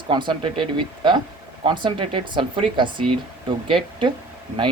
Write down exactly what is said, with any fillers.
concentrated with a concentrated sulfuric acid to get